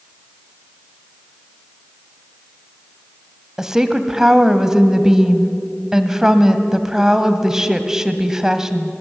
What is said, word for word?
A sacred power was in the beam, and from it the prow of the ship should be fashioned.